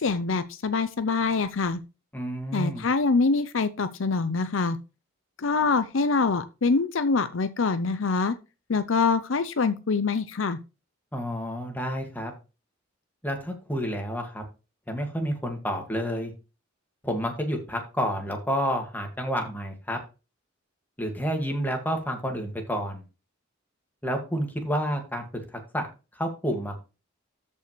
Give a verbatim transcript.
เสียงแบบสบายๆอะค่ะอืแต่ถ้ามยังไม่มีใครตอบสนองนะคะก็ให้เราอะเว้นจังหวะไว้ก่อนนะคะแล้วก็ค่อยชวนคุยใหม่ค่ะ อ๋อได้ครับแล้วถ้าคุยแล้วอะครับแต่ไม่ค่อยมีคนตอบเลยผมมักจะหยุดพักก่อนแล้วก็หาจังหวะใหม่ครับหรือแค่ยิ้มแล้วก็ฟังคนอื่นไปก่อนแล้วคุณคิดว่าการฝึกทักษะเข้ากลุ่มอะ